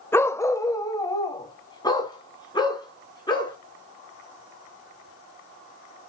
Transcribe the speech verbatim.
(no speech)